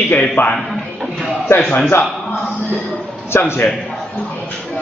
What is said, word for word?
递给帆，在船上向前。